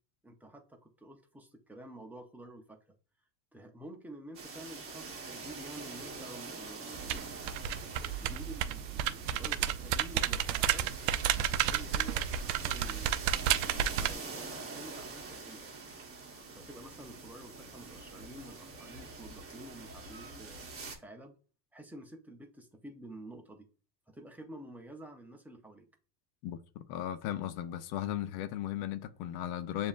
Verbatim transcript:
أنت حتى كنت قُلت في وسط الكلام موضوع الخضار والفاكهة، ت ممكن إن أنت تعمل خط تجديد يعني إن أنت م تجيب ال الخضار والفاكهة دي وتعملها فتبقى مثلًا الخضار والفاكهة متقشّرين متقطّعين متنضّفين ومتعبيين في في علب، بحيث إن سِت البيت تستفيد من النقطة دي، فتبقى خدمة مميزة عن الناس اللي حواليك. بُص، آه فاهم قصدك، بس واحدة من الحاجات المهمة إن أنت تكون على دراية